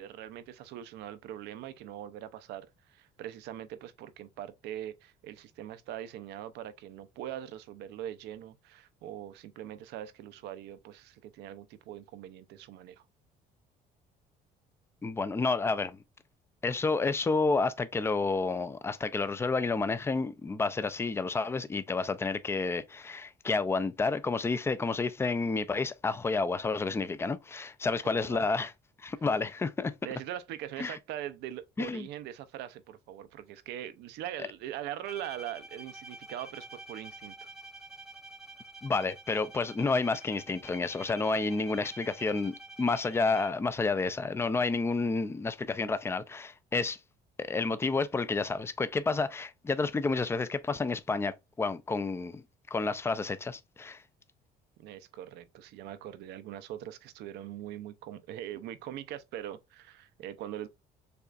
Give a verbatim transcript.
realmente está solucionado el problema y que no va a volver a pasar, precisamente pues porque en parte el sistema está diseñado para que no puedas resolverlo de lleno o simplemente sabes que el usuario pues es el que tiene algún tipo de inconveniente en su manejo. Bueno, no, a ver, eso, eso hasta que lo, hasta que lo resuelvan y lo manejen va a ser así, ya lo sabes, y te vas a tener que, que aguantar, como se dice, como se dice en mi país, ajo y agua, ¿sabes lo que significa, no? ¿Sabes cuál es la...? Vale. Necesito la explicación exacta de- del origen de esa frase, por favor, porque es que sí la, agarro la- la- el significado, pero es por, por instinto. Vale, pero pues no hay más que instinto en eso, o sea, no hay ninguna explicación más allá, más allá de esa, no, no hay ninguna explicación racional. Es, el motivo es por el que ya sabes. ¿Qué qué pasa? Ya te lo expliqué muchas veces, ¿qué pasa en España cuan- con, con las frases hechas? Es correcto, sí, ya me acordé de algunas otras que estuvieron muy, muy, com- eh, muy cómicas, pero eh, cuando le